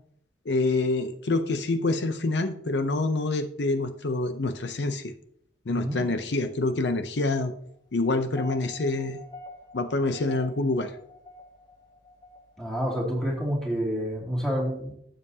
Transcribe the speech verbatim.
eh, creo que sí puede ser el final, pero no, no de, de nuestro, nuestra esencia, de nuestra energía. Creo que la energía igual permanece, va a permanecer en algún lugar. Ah, o sea, ¿tú crees como que, o sea,